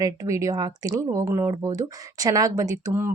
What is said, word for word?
Red video ಹಾಕ್ತೀನಿ, ಹೋಗಿ ನೋಡ್ಬೋದು. ಚೆನ್ನಾಗಿ ಬಂದಿತ್ತು ತುಂಬ